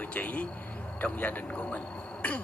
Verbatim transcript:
chỉ trong gia đình của mình.